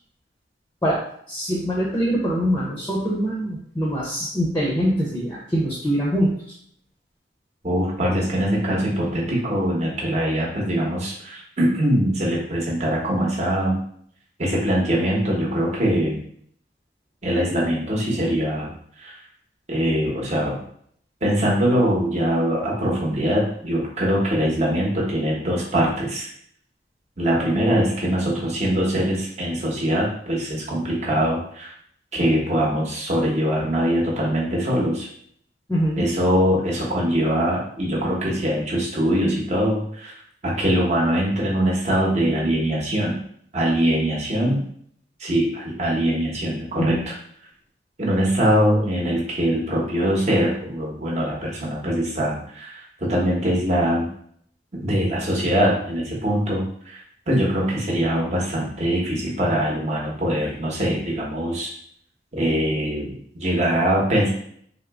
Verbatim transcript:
Para, si para el peligro para un humano, otro humano, lo más inteligente sería que no estuvieran juntos. Uf, parce, es que en ese caso hipotético en el que la I A, pues digamos, se le presentara como esa, ese planteamiento, yo creo que el aislamiento sí sería, eh, o sea, pensándolo ya a profundidad, yo creo que el aislamiento tiene dos partes. La primera es que nosotros siendo seres en sociedad, pues es complicado que podamos sobrellevar una vida totalmente solos. Ujú. Eso, eso conlleva, y yo creo que se ha hecho estudios y todo, a que el humano entre en un estado de alienación. Alienación, sí, al- alienación, correcto. En un estado en el que el propio ser, o, bueno, la persona pues está totalmente aislada de la sociedad en ese punto, pues yo creo que sería bastante difícil para el humano poder, no sé, digamos, eh, llegar a pensar